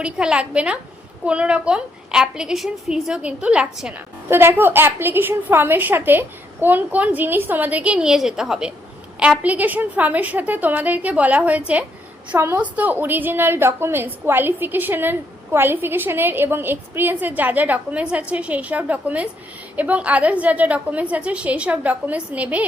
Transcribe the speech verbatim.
পরীক্ষা লাগবে না, কোনো রকম অ্যাপ্লিকেশন ফিজও কিন্তু লাগছে না। তো দেখো অ্যাপ্লিকেশন ফর্মের সাথে কোন কোন জিনিস তোমাদেরকে নিয়ে যেতে হবে। অ্যাপ্লিকেশন ফর্মের সাথে তোমাদেরকে বলা হয়েছে সমস্ত অরিজিনাল ডকুমেন্টস, কোয়ালিফিকেশনের কোয়ালিফিকেশনের এবং এক্সপিরিয়েন্সের যা যা ডকুমেন্টস আছে সেই সব ডকুমেন্টস এবং আদার্স যা যা ডকুমেন্টস আছে সেই সব ডকুমেন্টস নেবে